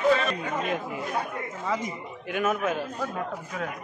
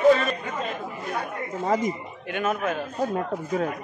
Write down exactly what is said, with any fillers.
মাদি এটা নর পায়রা নটটা ভিতরে আছে